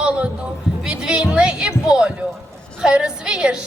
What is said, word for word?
Голоду, від війни і болю, хай розвіє